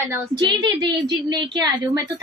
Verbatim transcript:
जी दीदी जी लेके आ रही हूँ मैं तो।